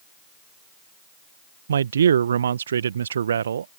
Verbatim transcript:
"My dear," remonstrated Mister Rattle,